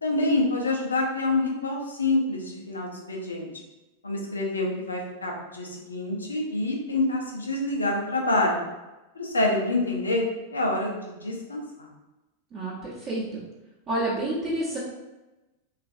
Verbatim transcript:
Também pode ajudar a criar um ritual simples de final de expediente, como escrever o que vai ficar para o dia seguinte e tentar se desligar do trabalho, para o cérebro entender que é hora de descansar. Ah, perfeito. Olha, bem interessante